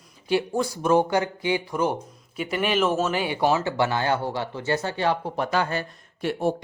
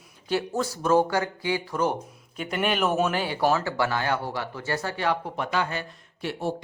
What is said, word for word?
कि उस ब्रोकर के थ्रू कितने लोगों ने अकाउंट बनाया होगा। तो जैसा कि आपको पता है कि